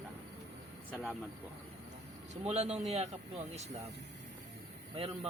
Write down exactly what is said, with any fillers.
Salamat po. Simula nung niyakap nyo ang Islam, mayroon ba